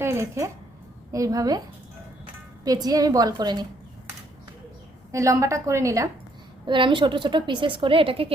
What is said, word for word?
রেখে এইভাবে পেঁচিয়ে আমি বল করে নিই। লম্বাটা করে নিলাম। এবার আমি ছোট ছোট পিসেস করে এটাকে